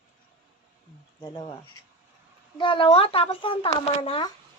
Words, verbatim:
Dalawa. Dalawa? Tapos ang tama na?